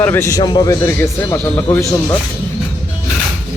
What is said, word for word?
আর বেশি সম্ভব এদের গেছে, মাশাআল্লাহ খুবই সুন্দর।